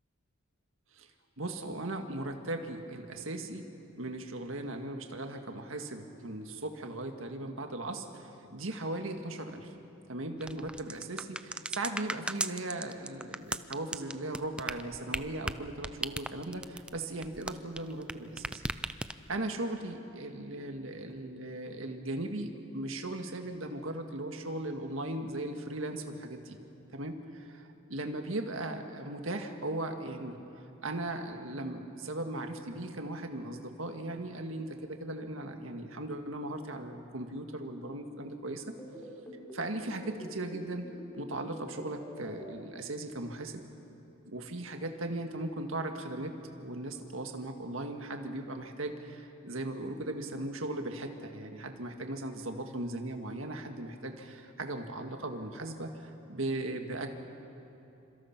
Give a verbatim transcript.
بُص، هو أنا مرتبي الأساسي من الشغلانة اللي أنا باشتغلها كمحاسب من الصبح لغاية تقريبًا بعد العصر، دي حوالي اتناشر ألف تمام، ده المرتب الأساسي. ساعات بيبقى في اللي هي ال الحوافز اللي هي الربع سنوية أو كل تلات شهور والكلام ده، بس يعني تقدر تقول ده المرتب الأساسي. أنا شغلي ال ال ال الجانبي مش شغل ثابت، ده مجرد اللي هو الشغل الأونلاين زي الfreelance والحاجات دي، تمام؟ لمّا بيبقى متاح هو يعني أنا لم سبب معرفتي بيه كان واحد من أصدقائي يعني قال لي: "أنت كده، كده" لإن أنا يعني الحمد لله مهارتي على الكمبيوتر والبرامج والكلام ده كويسة، فقال لي: "في حاجات كتيرة جدًا متعلقة بشغلك الأساسي كمحاسب، وفي حاجات تانية أنت ممكن تعرض خدمات والناس تتواصل معاك أونلاين، حد بيبقى محتاج زي ما بيقولوا كده بيسموه شغل بالحتة، يعني حد محتاج مثلًا تضبّط له ميزانية معيّنة، حد محتاج حاجة متعلقة بالمحاسبة ب بأج"